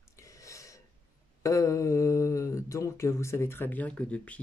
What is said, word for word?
Euh, donc, vous savez très bien que depuis